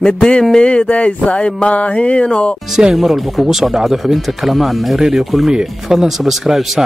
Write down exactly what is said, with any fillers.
si ay mar walba kugu soo dhacdo xubinta kalamaan ee Radio Kulmiye fadlan subscribe